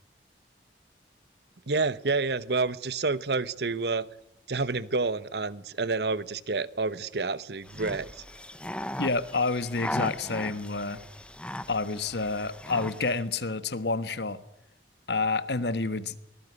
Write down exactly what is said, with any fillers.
Yeah, yeah, yeah. Well, I was just so close to uh, to having him gone, and and then I would just get I would just get absolutely wrecked. Yeah, I was the exact same where I was uh, I would get him to to one shot, uh, and then he would